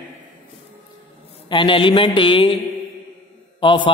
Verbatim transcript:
an element A of